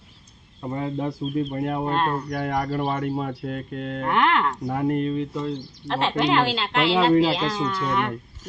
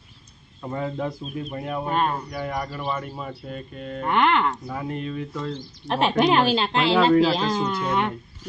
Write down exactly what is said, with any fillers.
તમે દસ સુધી ભણ્યા હોય તો ક્યાંય આંગણવાડીમાં છે કે નાની એવી તો ભણ્યા વિના કશું છે નહીં.